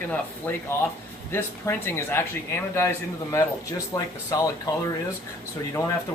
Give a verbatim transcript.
uh, flake off. This printing is actually anodized into the metal, just like the solid color is, so you don't have to